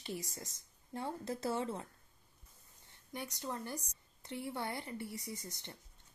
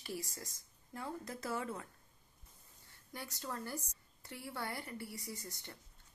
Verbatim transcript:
cases. Now the third one. Next one is three wire D C system.